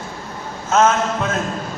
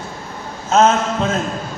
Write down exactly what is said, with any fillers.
आजपर्यंत